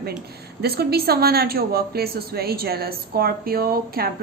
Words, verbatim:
This could be someone at your workplace who's very jealous. Scorpio, Capricorn.